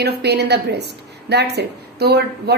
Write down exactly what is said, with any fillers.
of pain in the breast. That's it. So what